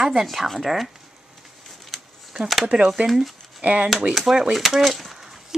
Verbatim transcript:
advent calendar. Gonna flip it open and wait for it, wait for it.